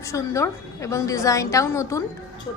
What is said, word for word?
সুন্দর এবং ডিজাইনটাও নতুন।